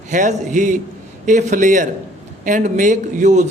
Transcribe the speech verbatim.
has he a flare and make use